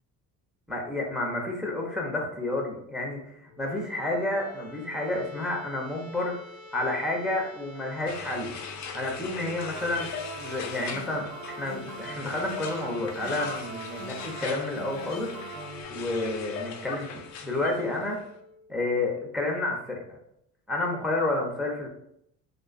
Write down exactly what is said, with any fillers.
ما يعني ما ما فيش الاوبشن ده اختياري يعني. ما فيش حاجه ما فيش حاجه اسمها انا مجبر على حاجه وملهاش حل. انا في ان هي مثلا زي- يعني مثلا احنا احنا دخلنا في كذا موضوع، تعالى ننقي الكلام من الاول خالص ونتكلم فيه. دلوقتي انا آه، اتكلمنا على السرقه، انا مخير ولا مسير في